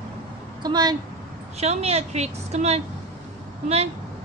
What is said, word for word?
Come on. Show me a tricks. Come on. Come on.